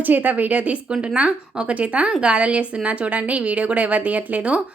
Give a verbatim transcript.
చేత వీడియో తీసుకుంటున్నా, ఒక చేత గారెలు చేస్తున్నా. చూడండి, ఈ వీడియో కూడా ఎవరు తీయట్లేదు.